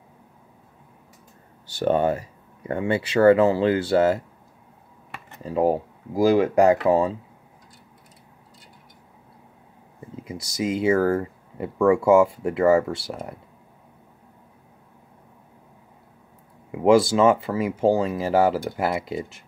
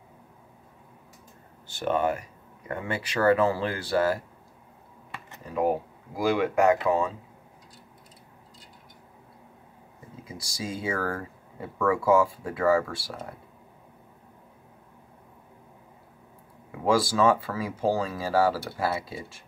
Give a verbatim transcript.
So I gotta make sure I don't lose that, and I'll glue it back on. You can see here it broke off the driver's side. It was not for me pulling it out of the package.